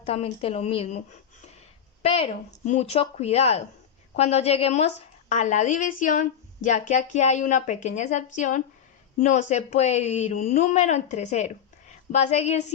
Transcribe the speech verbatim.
exactamente lo mismo. Pero mucho cuidado cuando lleguemos a la división, ya que aquí hay una pequeña excepción, no se puede dividir un número entre cero. Va a seguir